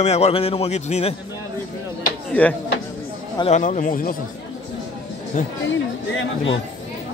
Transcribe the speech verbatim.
Também agora vendendo um manguitozinho, né? É. Olha, não, limãozinho, não, Santos. É. De bom.